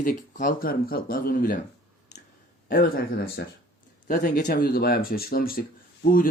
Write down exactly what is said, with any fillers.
kalkar mı kalkmaz onu bilemem. Evet arkadaşlar. Zaten geçen videoda bayağı bir şey açıklamıştık. Bu video